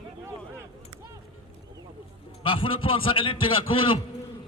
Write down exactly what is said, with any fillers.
bafuna ponsa elide kakhulu